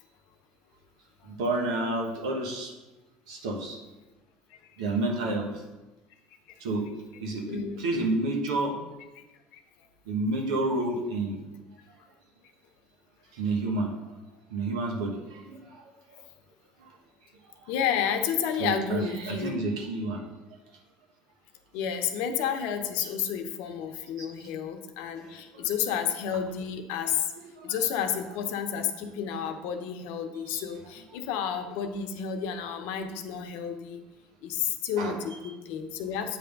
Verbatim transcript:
burnout, all those stuffs, their mental health. So it's a, it plays a major a major role in in a human in a human's body. Yeah, I totally So agree I, with I think it's a you. key one. Yes, mental health is also a form of you know health, and it's also as healthy as it's also as important as keeping our body healthy. So if our body is healthy and our mind is not healthy, it's still not a good thing. So we have to